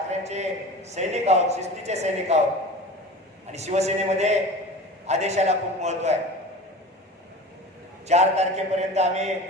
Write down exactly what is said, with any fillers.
ठाकरेंचे सैनिक आहोत, शिस्तीचे सैनिक आहोत आणि शिवसेनेमध्ये आदेशाला खूप महत्व आहे. चार तारखेपर्यंत आम्ही